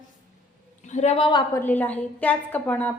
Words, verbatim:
रवा वापरलेला आहे, त्याच कपानं